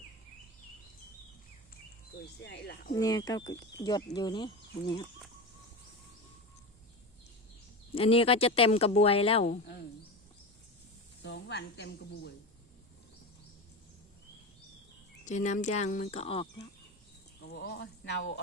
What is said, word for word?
เนี่ยก็หยดอยู่นี่เนี่ยอันนี้ก็จะเต็มกระบวยแล้วสองวันเต็มกระบวยเจอน้ำยางมันก็ออกแล้วโอ้เน่า